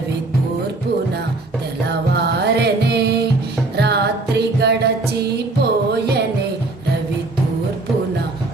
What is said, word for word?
తూర్పున తెల్లవారెనే, రాత్రి గడచిపోయెనే, రవి తూర్పున